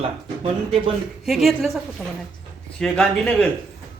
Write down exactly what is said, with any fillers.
म्हणून ते बंद हे घेतलं सगळं म्हणायचं. गांधीनगर